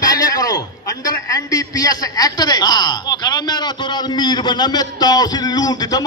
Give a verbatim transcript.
पहले करो under NDPS act they हां ओ करो मेरा तोरा अमीर बना मैं तो उसी लूट